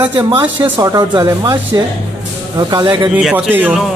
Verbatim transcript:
मातशें sort out जालें मातशें काल्या अकॅडमी पोते येवन